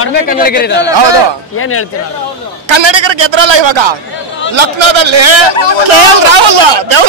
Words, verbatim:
ಏನ್ ಹೇಳ್ತೀರಾ? ಕನ್ನಡಿಗರು ಗೆದ್ರಲ್ಲ ಇವಾಗ ಲಕ್ನೋದಲ್ಲಿ ಕೆ ಎಲ್ ರಾಹುಲ್